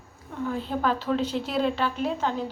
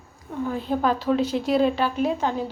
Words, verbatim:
हे पहा थोडेसे जिरे टाकलेत आणि